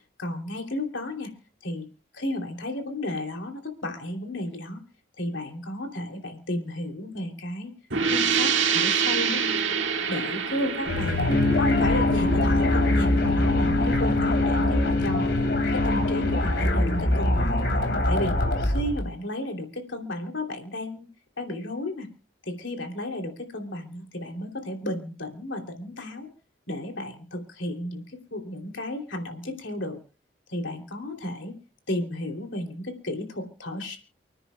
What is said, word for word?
Còn ngay cái lúc đó nha, thì khi mà bạn thấy cái vấn đề đó nó thất bại hay vấn đề gì đó, thì bạn có thể bạn tìm hiểu về cái phương pháp thở sâu á, để cái phương pháp này nó hông phải là nhạc nó thải cực nhạc, mà nó là một cái phương pháp để giúp cho cái tâm trí của bạn lấy lại được cái cân bằng. Tại vì khi mà bạn lấy lại được cái cân bằng, lúc đó bạn đang đang bị rối mà, thì khi bạn lấy lại được cái cân bằng á, thì bạn mới có thể bình tĩnh và tỉnh táo để bạn thực hiện những cái phương những cái hành động tiếp theo được. Thì bạn có thể tìm hiểu về những cái kỹ thuật thở s